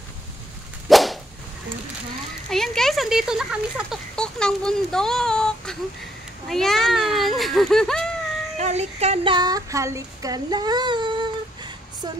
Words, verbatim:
Ayan guys, andito na kami sa tuktok ng bundok. Ayan. Halik ka na, halik ka na.